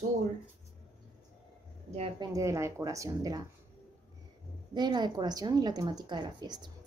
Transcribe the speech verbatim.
azul. Ya depende de la decoración, de la, de la decoración y la temática de la fiesta.